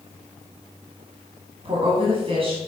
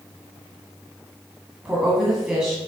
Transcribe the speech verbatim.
Pour over the fish